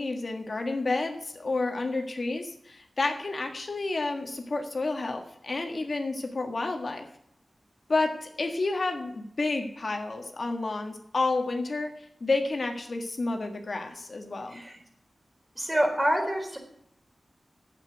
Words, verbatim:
leaves in garden beds or under trees that can actually um, support soil health and even support wildlife. But if you have big piles on lawns all winter, they can actually smother the grass as well. So are there